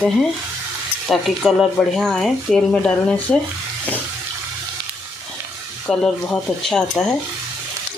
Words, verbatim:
हैं ताकि कलर बढ़िया आए। तेल में डालने से कलर बहुत अच्छा आता है।